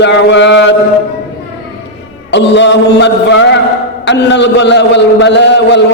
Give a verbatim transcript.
الدعوات اللهم ادفع عنا الغلا والبلاء والوباء